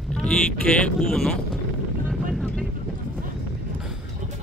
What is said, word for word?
y que uno